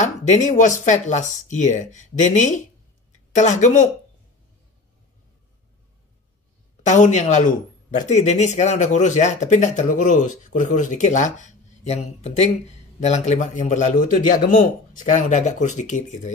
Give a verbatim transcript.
Danny was fat last year. Danny telah gemuk tahun yang lalu. Berarti Danny sekarang udah kurus ya, tapi tidak terlalu kurus. Kurus-kurus dikit lah. Yang penting dalam kalimat yang berlalu itu dia gemuk. Sekarang udah agak kurus dikit gitu ya.